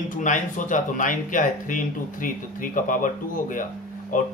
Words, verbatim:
Into nine सोचा तो nine क्या है, थ्री इंटू थ्री, तो थ्री का पावर टू हो गया। और